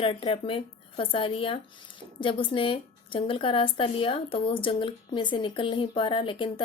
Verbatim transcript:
Trap में फंसा लिया। जब उसने जंगल का रास्ता लिया तो वो उस जंगल में से निकल नहीं पा रहा, लेकिन तब